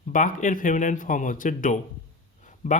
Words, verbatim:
বাক এর feminine form হচ্ছে ডো। বাক